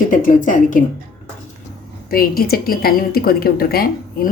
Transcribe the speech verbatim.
தட்டில் வச்சு அவிக்கணும். இப்போ இட்லி சட்டியில் தண்ணி ஊற்றி கொதிக்க விட்டுருக்கேன்.